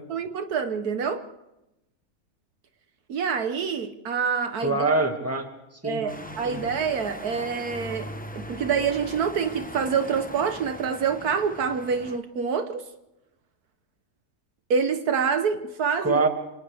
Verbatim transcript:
estão importando, entendeu? E aí, a, a Claro, ideia, claro, sim. é, a ideia é. Porque daí a gente não tem que fazer o transporte, né? Trazer o carro, o carro vem junto com outros. Eles trazem, fazem Claro.